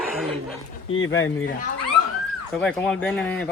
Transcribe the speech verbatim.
એ ભાઈ મીરા તો ભાઈ કમલબેન